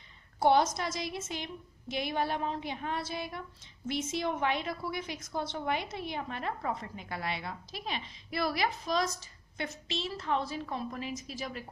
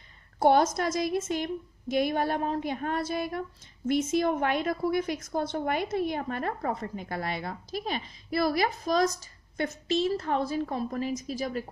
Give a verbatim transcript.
Cost आ जाएगी same, यही वाला अमाउंट यहाँ आ जाएगा, वी सी ऑफ वाई रखोगे, फिक्स कॉस्ट ऑफ वाई, तो ये हमारा प्रॉफिट निकल आएगा। ठीक है, ये हो गया फर्स्ट फिफ्टीन थाउजेंड कॉम्पोनेंट्स की जब